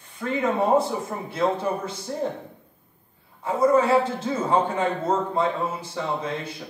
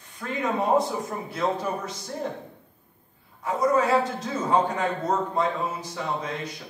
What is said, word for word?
Freedom also from guilt over sin. What do I have to do? How can I work my own salvation?